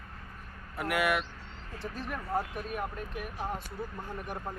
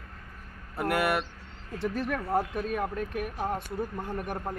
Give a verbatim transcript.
અને જગદીશભાઈ વાત કરીએ આપણે કે આ સુરત મહાનગરપાલિકા